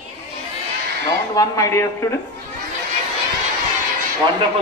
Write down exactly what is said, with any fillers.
Round one, my dear students. Wonderful.